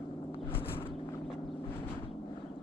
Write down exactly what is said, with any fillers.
(no speech)